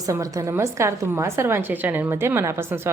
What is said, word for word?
समर्थ. नमस्कार, तुम्हा सर्वांच्या चॅनलमध्ये मनापासून स्वागत.